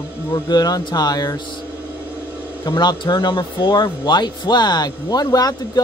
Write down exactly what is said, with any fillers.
We're good on tires. Coming off turn number four, white flag. One lap to go.